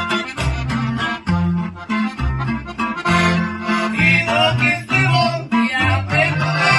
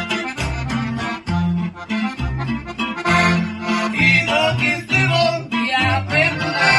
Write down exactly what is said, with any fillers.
(no speech)